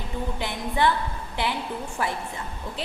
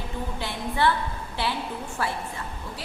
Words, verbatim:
To ten जा ten to five जा. Okay.